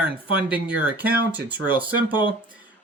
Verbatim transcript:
and funding your account. It's real simple.